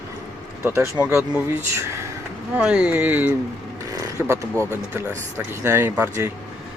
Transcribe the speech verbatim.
to też mogę odmówić. No i chyba to byłoby na tyle z takich najbardziej